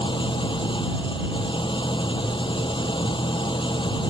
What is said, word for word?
(no speech)